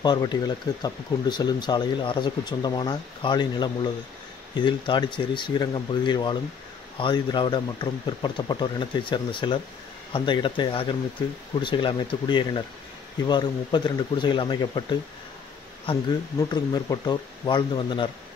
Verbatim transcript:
பார்வட்டி விளக்கு தப்பு கொண்டு செல்லும் சாலையில் அரசுக்கு சொந்தமான காலி நிலம் உள்ளது. இதில் தாடிச்சேரி ஸ்ரீரங்கம் பகுதியில் வாழும் ஆதி திராவிட மற்றும் பிற்படுத்தப்பட்டோர் இனத்தைச் சேர்ந்த சிலர் அந்த இடத்தை ஆக்கிரமித்து குடிசைகள் அமைத்து குடியேறினர். இவ்வாறு முப்பத்தி ரெண்டு குடிசைகள் அமைக்கப்பட்டு அங்கு நூற்றுக்கும் மேற்பட்டோர் வாழ்ந்து வந்தனர்.